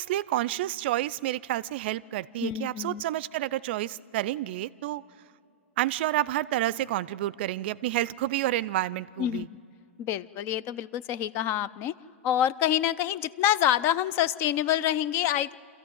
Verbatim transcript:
इसलिए conscious choice मेरे ख़्याल से हेल्प करती है कि हुँ, आप सोच हुँ। समझ कर अगर चॉइस करेंगे तो आई एम श्योर आप हर तरह से कंट्रीब्यूट करेंगे अपनी हेल्थ को भी और एनवायरनमेंट को हुँ, हुँ, भी। हुँ। बिल्कुल, ये तो बिल्कुल सही कहा आपने और कहीं न कहीं जितना ज़्यादा हम सस्टेनेबल रहेंगे आई